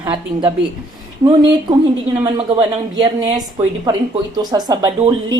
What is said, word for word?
hating gabi. Ngunit kung hindi nyo naman magawa ng Biyernes, pwede pa rin po ito sa Sabado,